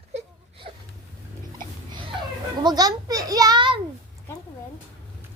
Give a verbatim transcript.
Gumaganti yan! Kaya ko ba yan?